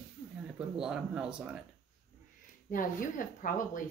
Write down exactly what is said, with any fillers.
and I put a lot of miles on it. Now, you have probably